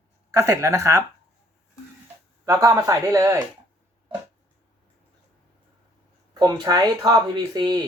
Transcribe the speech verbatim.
ก็เสร็จแล้วนะครับแล้วก็มาใส่ได้เลยผมใช้ท่อ พี วี ซี